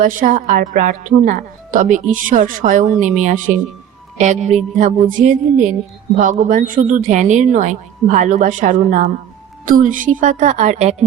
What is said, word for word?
ভালোবাসা আর প্রার্থনা, তবে ঈশ্বর স্বয়ং নেমে আসেন। এক বৃদ্ধা বুঝিয়ে দিলেন, ভগবান শুধু ধ্যানের নয়, ভালোবাসারও নাম। তুলসী পাতা আর এক